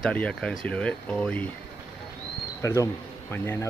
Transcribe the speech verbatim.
Estaría acá en Siloé hoy, perdón, mañana